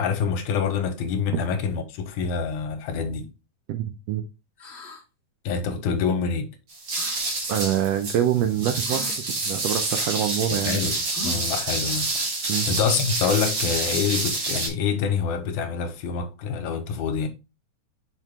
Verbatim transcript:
عارف المشكله برضو انك تجيب من اماكن موثوق فيها الحاجات دي. يعني انت كنت بتجيبهم منين؟ انا جايبه من نفس مصر، نعتبر اكتر حاجه مضمونه يعني. حلو. لا حلو. مم. انت اصلا كنت اقول لك آه، ايه اللي كنت يعني ايه تاني هوايات بتعملها في يومك لو انت فاضي يعني؟